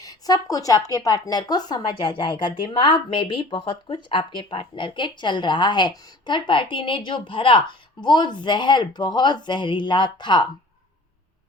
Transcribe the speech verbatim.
सब कुछ आपके पार्टनर को समझ आ जाएगा। दिमाग में भी बहुत कुछ आपके पार्टनर के चल रहा है। थर्ड पार्टी ने जो भरा वो जहर बहुत जहरीला था।